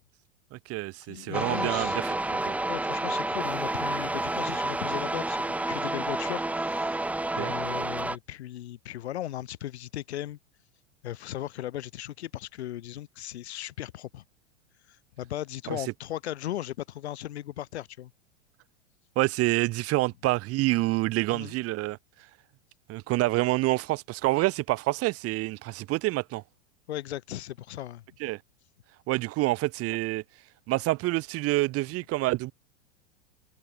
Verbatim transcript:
Ok, c'est c'est vraiment bien, bien fait. Ouais, franchement, c'est cool. On a pris, bah, du coup, vas-y, tu veux poser là-bas, c'est que des belles voitures. Euh, puis, puis voilà, on a un petit peu visité quand même. Il faut savoir que là-bas, j'étais choqué parce que, disons que c'est super propre. Là-bas, dis-toi, Ouais, en c'est trois quatre jours, j'ai pas trouvé un seul mégot par terre, tu vois. ouais, c'est différent de Paris ou de les grandes Mm. villes euh, euh, qu'on a vraiment nous en France. Parce qu'en vrai, c'est pas français, c'est une principauté maintenant. Ouais, exact, c'est pour ça, ouais. Ok. Ouais, du coup, en fait, c'est bah, c'est un peu le style de, de vie comme à Dubaï.